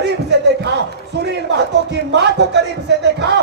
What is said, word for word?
करीब से देखा, सुनील महतो की मां को करीब से देखा।